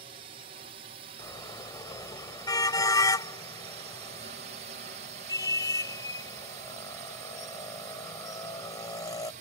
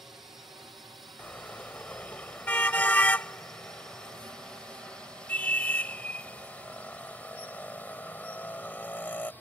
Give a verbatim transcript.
(no speech)